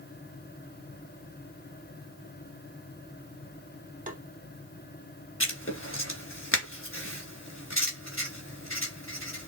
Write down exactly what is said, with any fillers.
(no speech)